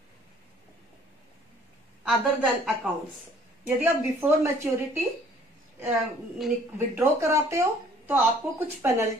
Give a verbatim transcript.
Other than accounts. यदि आप before maturity withdraw कराते हो तो आपको कुछ पेनल्टी